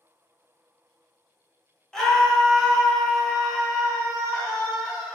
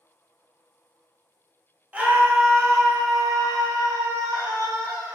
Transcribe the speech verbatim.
(no speech)